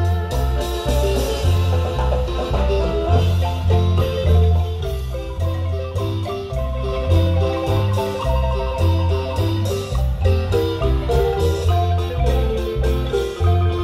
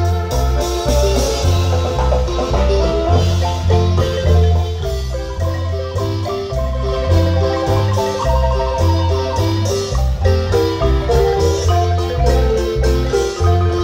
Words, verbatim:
(no speech)